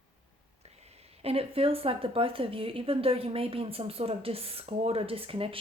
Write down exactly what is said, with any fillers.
And it feels like the both of you, even though you may be in some sort of discord or disconnection,